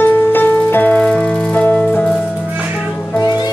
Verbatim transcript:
(no speech)